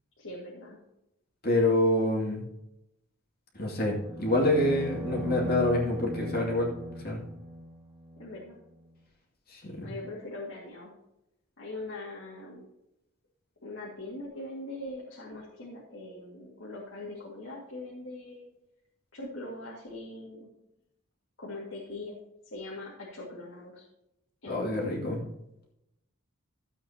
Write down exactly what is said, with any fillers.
Sí, es verdad. Pero, no sé, igual de, no, me, me da lo mismo porque saben igual, o sea, Es verdad. No, sí. yo prefiero craneado. Hay una, una tienda que vende, o sea, no es tienda, eh, un local de comida que vende choclo así con mantequilla. Se llama Achoclonados. Es Oh, muy qué bueno. rico.